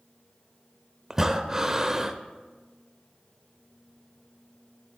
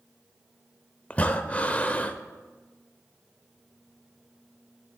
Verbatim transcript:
(no speech)